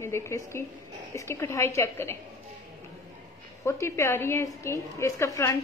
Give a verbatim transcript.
ये देखें इसकी इसकी कढ़ाई चेक करें, बहुत ही प्यारी है इसकी। इसका फ्रंट